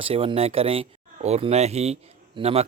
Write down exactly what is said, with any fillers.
seven न करें और न ही नमक